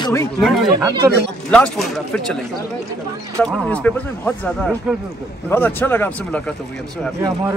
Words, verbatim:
Last photograph फिर चलेंगे। Newspapers में बहुत ज्यादा बहुत अच्छा लगा आपसे मुलाकात हो गई।